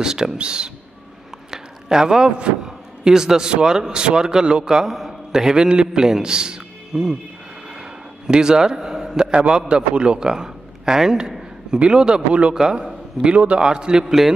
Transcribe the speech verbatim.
systems. Above is the Swar Swarga Loka, the heavenly planes. Hmm. These are the above the Bhuloka, and below the Bhuloka, below the earthly plane,